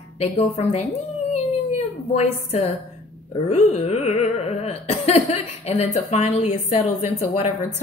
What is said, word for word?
they go from that voice to, and then to finally it settles into whatever tone.